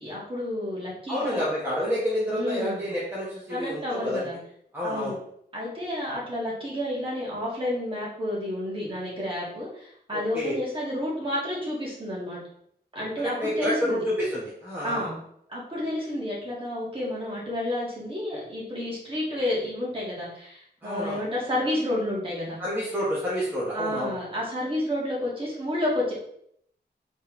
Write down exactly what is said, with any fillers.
ఈ అప్పుడు లక్కీ అవునండి. డ్రా మీకు అడవిలోకెళ్ళిన తర్వాత హ్మ్. ఎలాంటి నెట్ కనెక్షన్స్ ఇవి కనెక్ట్ ఉండవు అవ్వను గదా! కదండీ. అవును. అవునవును. అయితే అట్లా లక్కీగా ఇలానే ఆఫ్‌లైన్ మ్యాప్‌ది ఉంది నా దగ్గర యాప్. అది ఓకే. ఓపెన్ చేస్తే అది రూట్ మాత్రం చూపిస్తుందన్నమాట. అంటే కరెక్టే. అప్పుడు కరెక్ట్ రూట్ తెలిసింది. చూపిస్తుంది. ఆ! ఆ! ఆ! అప్పుడు తెలిసింది ఎట్లాగా ఓకే. మనం అటు వెళ్ళాల్సింది ఇప్పుడు ఈ స్ట్రీట్ వే ఇవుంటాయి గదా! ఆహ్, అవునవును. ఏమంటారు సర్వీస్ రోడ్‌లుంటాయి గదా! సర్వీస్ రోడ్‌లు, సర్వీస్ రోడ్‌లు. ఆ! అవునవును. ఆ సర్వీస్ రోడ్‌లోకొచ్చేసి ఊళ్ళోకొచ్చే